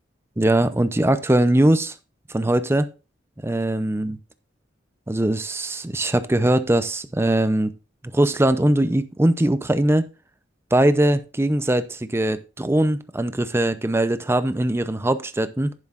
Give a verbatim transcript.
Ja, und die aktuellen News von heute. Ähm, also es, ich habe gehört, dass ähm, Russland und die, und die Ukraine beide gegenseitige Drohnenangriffe gemeldet haben in ihren Hauptstädten.